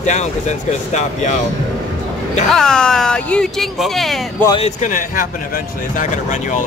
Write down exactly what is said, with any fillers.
down because then it's going to stop you out. Ah, you jinxed but, it! Well, it's going to happen eventually. It's not going to run you all the way.